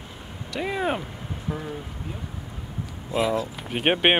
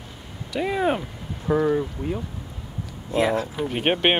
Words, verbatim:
Damn! Per wheel? Well, yeah, per if wheel. You get B M